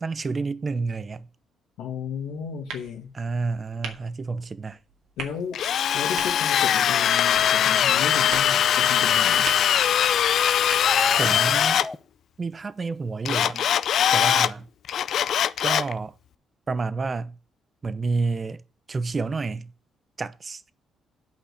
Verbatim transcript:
นั่งชิลได้นิดนึงอะไรเงี้ยอ๋อโอเคอ่าอ่าที่ผมคิดนะแล้วแล้วที่คิดคอนเซ็ปต์ในการจัดการทางนี้ถึงต้องจะทำเป็นยังไงผมมีภาพในหัวอยู่แต่ว่าก็ประมาณว่าเหมือนมีเขียวๆหน่อยจัด